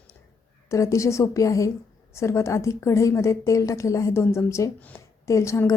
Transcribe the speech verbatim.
तर अतिशय सोपी आहे. सर्वात आधी कढईमध्ये तेल टाकलेलं आहे दोन चमचे. तेल छान